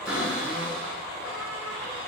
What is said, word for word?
(no speech)